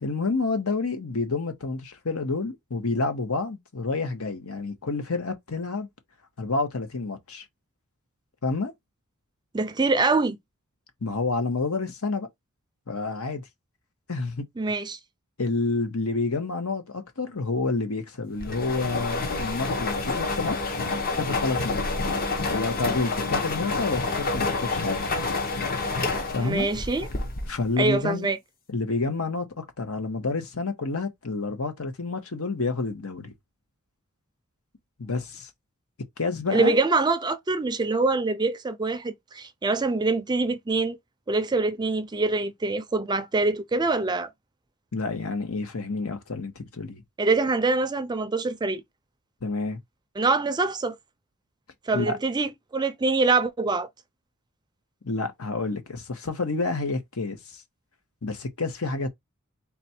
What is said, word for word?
المهم هو الدوري بيضم ال تمنتاشر فرقة دول وبيلعبوا بعض رايح جاي، يعني كل فرقة بتلعب اربعة وتلاتين ماتش. فاهمة؟ ده كتير قوي. ما هو على مدار السنة بقى، فعادي. ماشي. اللي بيجمع نقط أكتر هو اللي بيكسب، اللي هو المرة اللي بتشوف ماتش كسب ثلاث نقط، ولو تعادلت تاخد نقطة، ولو خسرت ما تاخدش حاجة. فاهمة؟ ماشي. فاللي ايوه بيجمع فاهمك. اللي بيجمع نقط أكتر على مدار السنة كلها ال اربعة وتلاتين ماتش دول بياخد الدوري. بس الكاس اللي بقى بيجمع نقط اكتر، مش اللي هو اللي بيكسب واحد. يعني مثلا بنبتدي باتنين واللي يكسب الاتنين يبتدي يت- ياخد مع التالت وكده، ولا؟ لا، يعني ايه؟ فهميني أكتر اللي انتي بتقوليه. يعني دلوقتي احنا عندنا مثلا تمنتاشر فريق، تمام. بنقعد نصفصف، لا فبنبتدي كل اتنين يلعبوا بعض. لا، هقولك الصفصفة دي بقى هي الكاس، بس الكاس فيه حاجات